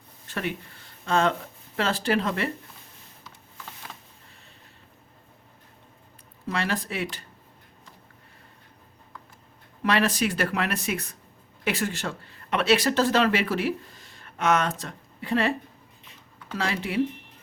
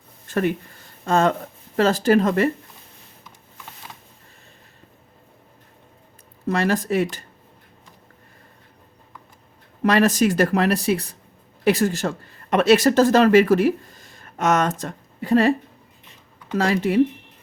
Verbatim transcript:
sorry plus ten হবে minus eight minus six দেখো minus six এক্সের কৃষক আবার এক্সেরটা যদি আমরা বের করি আচ্ছা এখানে নাইনটিন